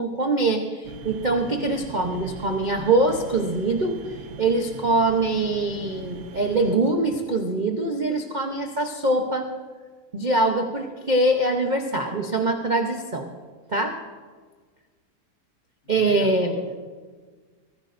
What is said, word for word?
comer. Então, o que, que eles comem? Eles comem arroz cozido, eles comem é, legumes cozidos e eles comem essa sopa de alga porque é aniversário. Isso é uma tradição, tá? É...